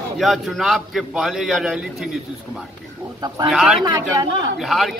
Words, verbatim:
यह चुनाव के पहले यह रैली थी नीतीश कुमार की। बिहार की जन, बिहार